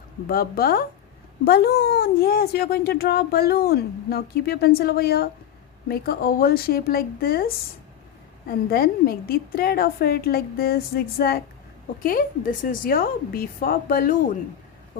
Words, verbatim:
Bubba, balloon. Yes, we are going to draw a balloon. Now keep your pencil over here. Make an oval shape like this. And then make the thread of it like this, zigzag. Okay, this is your B for balloon.